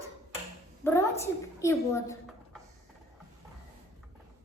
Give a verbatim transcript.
братик и вот.